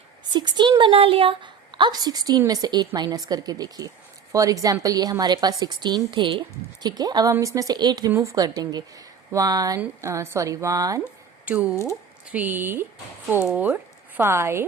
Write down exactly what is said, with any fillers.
Sixteen बना लिया। अब सिक्सटीन में से एट माइनस करके देखिए। फॉर एग्जाम्पल ये हमारे पास सिक्सटीन थे, ठीक है। अब हम इसमें से एट रिमूव कर देंगे। One sorry one two three four five